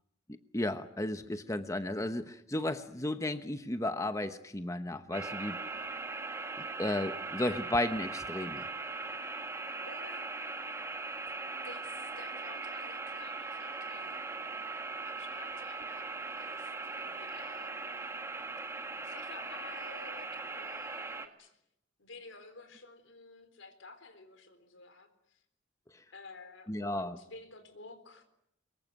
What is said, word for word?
Ja, also es ist ganz anders. Also, sowas so denke ich über Arbeitsklima nach, weißt du, die äh, solche beiden Extreme. Das denke ich auch tatsächlich ähnlich. Ich hatte, äh, Steinzeit gehabt, als die, ähm, Sicherheit und weniger Überstunden, vielleicht gar keine Überstunden sogar, äh, Ja. und weniger Druck.